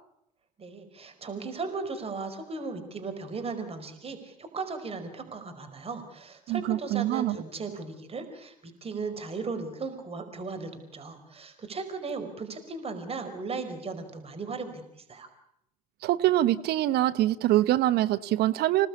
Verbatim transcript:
네, 정기 설문조사와 소규모 미팅을 병행하는 방식이 효과적이라는 평가가 많아요. 음, 설문조사는 그렇구나. 전체 분위기를, 미팅은 자유로운 의견 고와- 교환을 돕죠. 또 최근에 오픈 채팅방이나 온라인 의견함도 많이 활용되고 있어요. 소규모 미팅이나 디지털 의견함에서 직원 참여